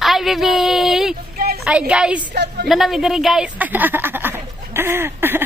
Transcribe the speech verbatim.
Hi, baby! Hi, guys! Nanami diri, guys!